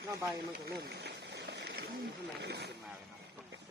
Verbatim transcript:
หน้าใบมันก็เริ่มขึ้นมาเลยครับ